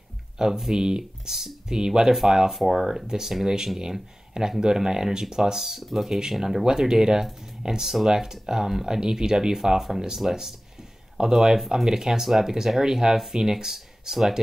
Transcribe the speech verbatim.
of the the weather file for this simulation game, and I can go to my Energy Plus location under weather data and select um, an E P W file from this list. Although I've, I'm going to cancel that because I already have Phoenix selected